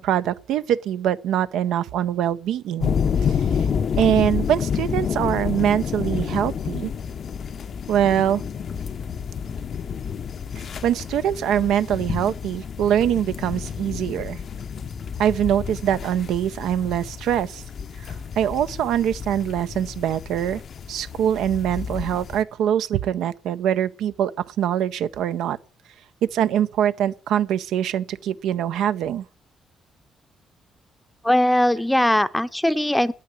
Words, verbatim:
productivity but not enough on well being. And when students are mentally healthy, well, when students are mentally healthy, learning becomes easier. I've noticed that on days I'm less stressed, I also understand lessons better. School and mental health are closely connected, whether people acknowledge it or not. It's an important conversation to keep, you know, having. Well, yeah, actually, I'm